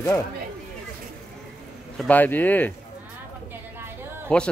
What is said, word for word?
เด้อสบายดีโฆษ